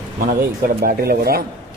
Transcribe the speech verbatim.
మనది ఇక్కడ బ్యాటరీలో కూడా